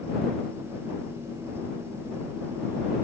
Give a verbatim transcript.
(no speech)